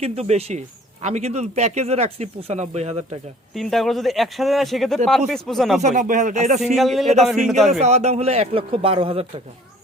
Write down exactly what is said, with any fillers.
কিন্তু বেশি, আমি কিন্তু প্যাকেজে রাখছি পঁচানব্বই হাজার টাকা। তিনটা করে যদি একসাথে না সেক্ষেত্রে পার পিস পঁচানব্বই হাজার টাকা। এটা সিঙ্গেল নিলে সিঙ্গেলের চাওয়ার দাম হলো এক লক্ষ বারো হাজার টাকা।